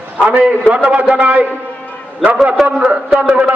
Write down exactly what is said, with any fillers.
আমি ধন্যবাদ জানাই নগর চন্দ্রকোনা